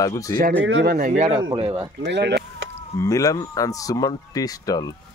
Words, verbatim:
Milan and Suman tea stall.